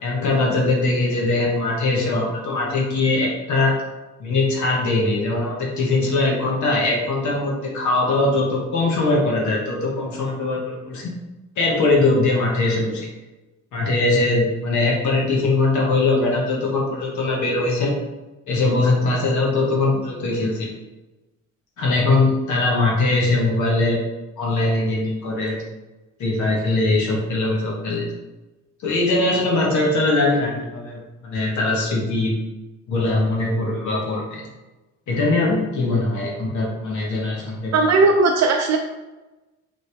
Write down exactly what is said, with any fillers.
এখনকার বাচ্চাদের দেখি যে দেখেন মাঠে এসে, আমরা তো মাঠে গিয়ে একটা মিনিট ছাড় দেই নেই। যেমন আমাদের টিফিন ছিল এক ঘন্টা, এক ঘন্টার মধ্যে খাওয়া দাওয়া যত কম সময় করা যায় তত কম সময় ব্যবহার করে করছি। এরপরে দৌড় দিয়ে মাঠে এসে বসি। মাঠে এসে মানে একবারে টিফিন ঘন্টা হইলো, ম্যাডাম যতক্ষণ পর্যন্ত না বের হয়েছেন এসে বলছেন ক্লাসে যাও, ততক্ষণ পর্যন্তই খেলছি। আর এখন তারা মাঠে এসে মোবাইলে অনলাইনে গেমিং করে, ফ্রি ফায়ার খেলে, এইসব খেলে ওইসব খেলে। তো এই জেনারেশনের বাচ্চা কাচ্চারা জানি না কিভাবে মানে তারা স্মৃতি গুলা মনে করবে বা পড়বে। এটা নিয়ে আপনার কি মনে হয় এখনকার মানে জেনারেশনকে? আমারও হচ্ছে আসলে